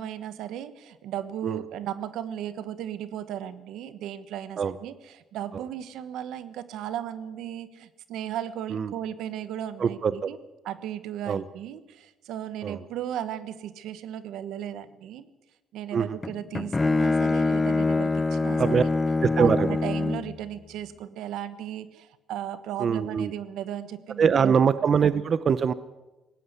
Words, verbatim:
అయినా సరే డబ్బు హ్మ్. నమ్మకం లేకపోతే విడిపోతారండి. దేంట్లో అయినా అవును. సరే. డబ్బు అవును. విషయం వల్ల ఇంకా చాలా మంది స్నేహాలు కోల్ హ్మ్. కోల్పోయినయి గూడా ఉన్నాయి. కోల్పోతారు. అటు ఇటుగా అవును. అయ్యి. సో, అవును. నేనెప్పుడూ అలాంటి సిట్యుయేషన్‌లోకి వెళ్ళలేదండి. నేనెవరి హుహుహు. దగ్గర తీసుకున్నా సరే, లేదా నేనెవరికిచ్చినా సరే, సమయానికి వాళ్ళు మన ఇచ్చేసేవారేమో. టైంలో రిటర్న్ ఇచ్చేసుకుంటే ఎలాంటి ఆహ్, హ్మ్. ప్రాబ్లమ్ హ్మ్. అనేది ఉండదు అని చెప్పి అదే ఆ నేను నమ్మకం అనేది గూడా కొంచెం